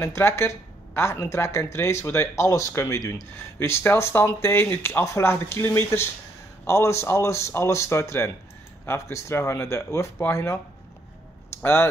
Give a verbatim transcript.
Een trekker, echt een track and trace, waar je alles kunt mee doen. Je stilstandtijden, je afgelegde kilometers, alles, alles, alles staat erin. Even terug naar de hoofdpagina. Uh,